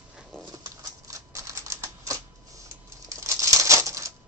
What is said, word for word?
(no speech)